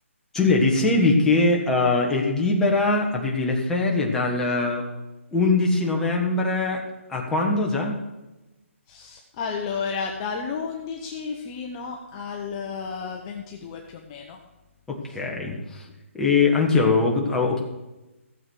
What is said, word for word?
Giulia, dicevi che eh, eri libera, avevi le ferie dal undici novembre a quando già? Allora, dall'undici fino al ventidue più o meno. Ok. E anch'io avevo,